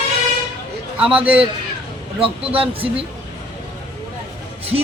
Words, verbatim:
আমাদের রক্তদান শিবির